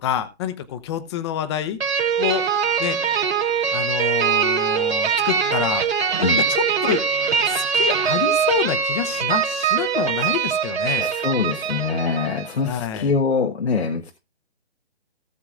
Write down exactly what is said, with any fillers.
か、何かこう共通の話題をね、あの、作ったら、なんかちょっと、隙ありそうな気がしなしなくもないですけどね。そうですね。そのはい。隙をね、見つ